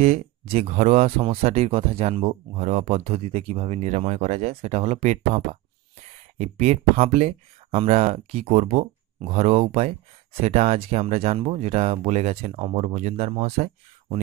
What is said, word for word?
যে ঘরোয়া সমস্যাটির কথা জানবো, ঘরোয়া পদ্ধতিতে কিভাবে নিরাময় করা যায়, সেটা হলো পেট ফাঁপা। এই পেট ফাঁপলে আমরা কি করব ঘরোয়া উপায়, সেটা আজকে আমরা জানবো, যেটা বলে গেছেন অমর মজুমদার মহাশয়। উনি